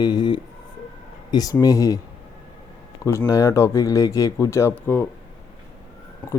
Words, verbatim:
इसमें ही कुछ नया टॉपिक लेके कुछ आपको